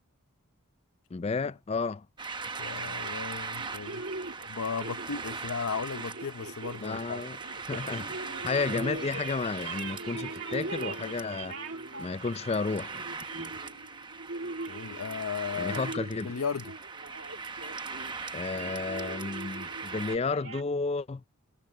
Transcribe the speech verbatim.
باء اه. ب- بطيخ. لا انا هقول لك بطيخ بس برضه لا. لا. حاجة جماد، ايه حاجة ما يعني ما تكونش بتتاكل، وحاجة ما يكونش فيها روح. يعني آه فكر كده. بلياردو. آم، بلياردو.